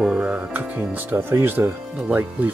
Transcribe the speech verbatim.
for uh, cooking and stuff. I use the, the light leaf